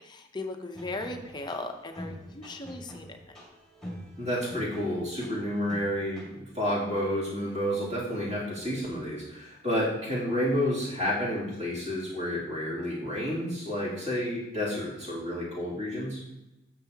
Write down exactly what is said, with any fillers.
They look very pale and are usually seen at night. That's pretty cool. Supernumerary, fog bows, moon bows. I'll definitely have to see some of these. But can rainbows happen in places where it rarely rains, like, say, deserts or really cold regions?